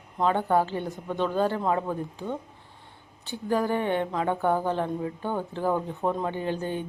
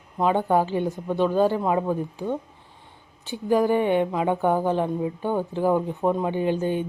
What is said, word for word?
ಮಾಡೋಕ್ಕಾಗಲಿಲ್ಲ. ಸ್ವಲ್ಪ ದೊಡ್ಡದಾದ್ರೆ ಮಾಡ್ಬೋದಿತ್ತು, ಚಿಕ್ಕದಾದರೆ ಮಾಡೋಕ್ಕಾಗಲ್ಲ ಅಂದ್ಬಿಟ್ಟು ತಿರ್ಗಾ ಅವ್ರಿಗೆ ಫೋನ್ ಮಾಡಿ ಹೇಳಿದೆ